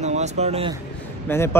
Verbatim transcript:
नमाज़ पढ़ रहे हैं। मैंने